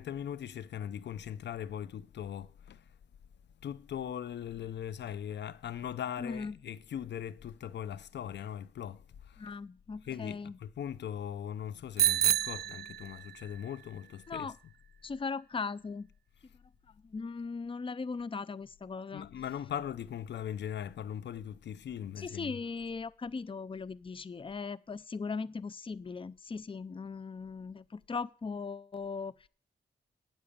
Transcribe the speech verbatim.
minuti cercano di concentrare poi tutto, tutto le- le- le- sai, a- annodare Mm. e chiudere tutta poi la storia, no? Il plot. Ah, ok. Quindi a quel punto non so se te ne sei accorta anche tu, ma succede molto molto spesso. No, ci farò caso. Non, non l'avevo notata questa Ma, cosa. ma non parlo di Conclave in generale, parlo un po' di tutti i film. Sì, Se... sì, ho capito quello che dici, è p- sicuramente possibile. Sì, sì, non- purtroppo